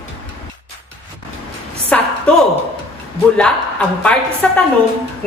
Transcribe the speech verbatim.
Sakto! Bulak ang parte sa tanong